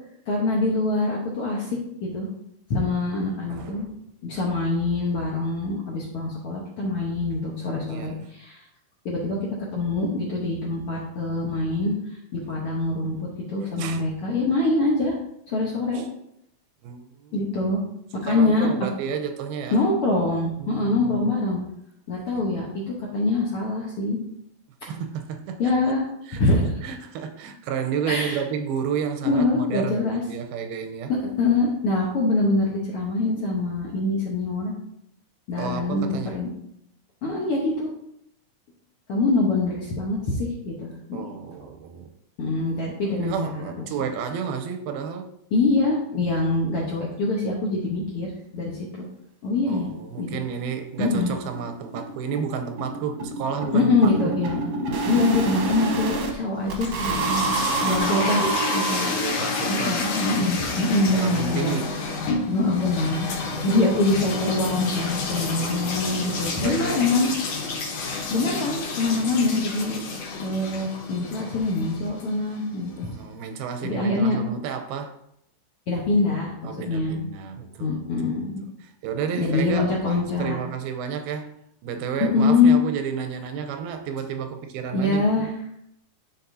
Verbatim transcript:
karena di luar aku tuh asik gitu sama anak-anak tuh, bisa main bareng, habis pulang sekolah kita main gitu sore-sore. Tiba-tiba kita ketemu gitu di tempat uh, main di padang rumput gitu sama mereka, ya main aja sore-sore gitu. Makanya berarti ya jatuhnya ya nongkrong, uh, nongkrong bareng. Nggak tahu ya, itu katanya salah sih. Ya keren juga ini, berarti guru yang sangat nah, modern ya kayak gini ya. Nah aku benar-benar diceramahin sama ini senior. Dan oh apa katanya? Ah ya gitu, kamu no boundaries banget sih gitu. Oh. Hmm, tapi dengan oh, cara cuek aja nggak sih padahal? Iya, yang nggak cuek juga sih, aku jadi mikir dari situ. Oh iya. Oh, mungkin gitu. Ini nggak cocok hmm. sama tempatku. Ini bukan tempatku, sekolah bukan hmm, tempatku. Gitu ya. Iya, gitu. Makanya aku tahu aja. Yang beda. Jadi aku bisa terbang sama teman-teman. Benar kan? Teman-teman yang gitu. Mencelasi nih, mencelak sana. Mencelasi di akhirnya teh apa? Pindah-pindah. Oh, pindah-pindah, betul. Ya udah deh, kayaknya terima kasih banyak ya. B T W hmm. maaf nih aku jadi nanya-nanya karena tiba-tiba kepikiran ya. aja.